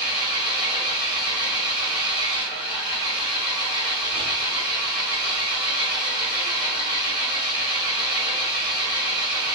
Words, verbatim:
(no speech)